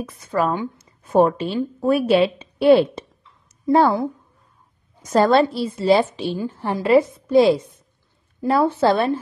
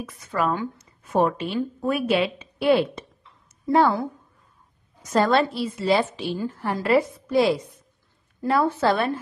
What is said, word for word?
six from fourteen, we get eight. Now, seven is left in hundreds place. Now, seven